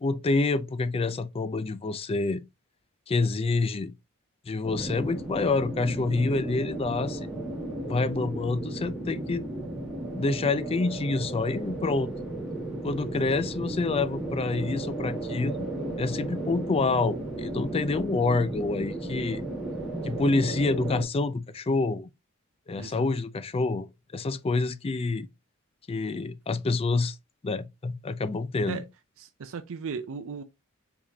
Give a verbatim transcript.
o tempo que a criança toma de você, que exige de você, é muito maior. O cachorrinho ali, ele nasce, vai mamando, você tem que deixar ele quentinho só e pronto. Quando cresce, você leva para isso ou para aquilo. É sempre pontual. E não tem nenhum órgão aí que, que policia a educação do cachorro, é, a saúde do cachorro, essas coisas que, que as pessoas, né, acabam tendo. É, é só que ver, o, o